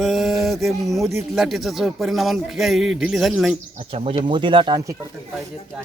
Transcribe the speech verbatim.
तर ते मोदी लाटेचा परिणाम काही ढिली झाली नाही. अच्छा, म्हणजे मोदी लाट आणखी पाहिजे.